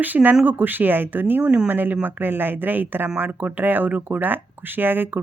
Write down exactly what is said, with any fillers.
ಖುಷಿ, ನನಗೂ ಖುಷಿ ಆಯಿತು. ನೀವು ನಿಮ್ಮ ಮನೇಲಿ ಮಕ್ಕಳೆಲ್ಲ ಇದ್ದರೆ ಈ ಥರ ಮಾಡಿಕೊಟ್ರೆ ಅವರು ಕೂಡ ಖುಷಿಯಾಗಿ